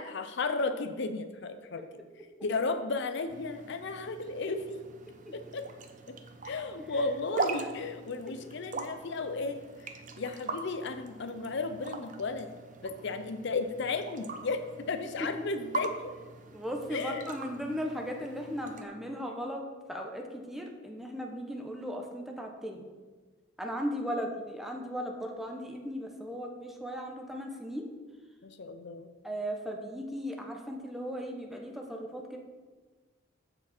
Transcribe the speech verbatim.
هحرك الدنيا تحرك. يا رب عليا انا هتقفل. والله. والمشكله انها في اوقات يا حبيبي انا انا مراعيه ربنا انك ولد، بس يعني انت انت تعبني يعني انا مش عارفه ازاي. بصي برضه من ضمن الحاجات اللي احنا بنعملها غلط في اوقات كتير ان احنا بنيجي نقول له اصل انت تعبتني. انا عندي ولد عندي ولد برضه عندي ابني بس هو كبير شويه عنده ثمان سنين ما شاء الله. آه فبيجي عارفه انت اللي هو ايه بيبقى ليه تصرفات كده